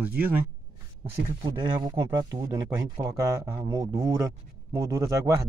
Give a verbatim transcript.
Os dias, né? Assim que puder já vou comprar tudo, né? Pra gente colocar a moldura, molduras aguardadas.